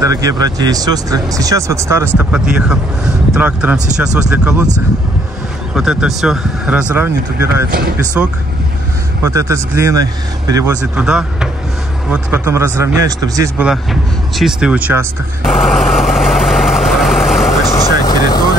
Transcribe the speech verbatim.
Дорогие братья и сестры, сейчас вот староста подъехал трактором, сейчас возле колодца. Вот это все разравнит, убирает песок, вот это с глиной, перевозит туда. Вот потом разровняет, чтобы здесь был чистый участок. Очищает территорию.